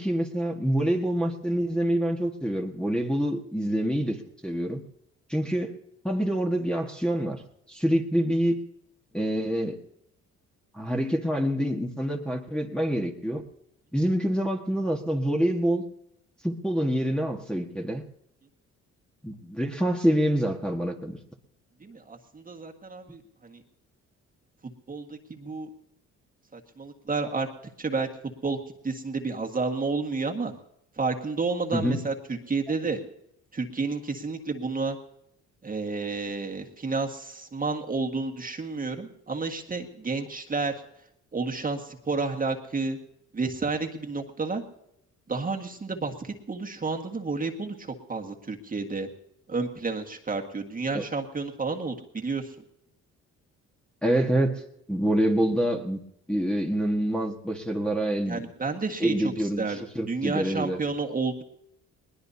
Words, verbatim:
Peki mesela voleybol maçlarını izlemeyi ben çok seviyorum. Voleybolu izlemeyi de çok seviyorum. Çünkü habire orada bir aksiyon var. Sürekli bir e, hareket halinde insanları takip etmen gerekiyor. Bizim ülkemize baktığında da aslında voleybol futbolun yerini alsa ülkede refah seviyemiz artar bana kalırsa. Değil mi? Aslında zaten abi hani futboldaki bu saçmalıklar arttıkça belki futbol kitlesinde bir azalma olmuyor ama farkında Hı olmadan hı. mesela Türkiye'de de Türkiye'nin kesinlikle buna eee, finansman olduğunu düşünmüyorum. Ama işte gençler, oluşan spor ahlakı vesaire gibi noktalar daha öncesinde basketbolu şu anda da voleybolu çok fazla Türkiye'de ön plana çıkartıyor. Dünya şampiyonu falan olduk biliyorsun. Evet, evet. Voleybolda e, inanılmaz başarılara el, Yani ben de şeyi elde çok ediyoruz isterdim. şaşırtıcı Dünya derecede. şampiyonu olduk